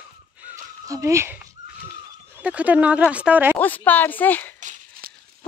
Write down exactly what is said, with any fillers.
अबे तो खतरनाक रास्ता हो रहा है। उस पार से